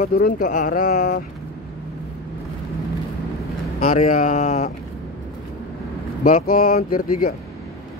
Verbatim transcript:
turun ke arah area balkon tier tiga.